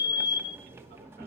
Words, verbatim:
(no speech)